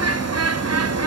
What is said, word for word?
(no speech)